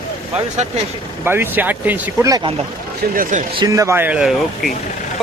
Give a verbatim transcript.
बावीस अठ्ठ्याऐंशी बावीसशे अठ्ठ्याऐंशी कुठला आहे कांदा शिंदे शिंदे बायळ ओके